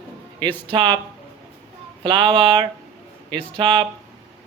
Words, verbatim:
stop, flower, stop,